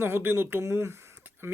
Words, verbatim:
На годину тому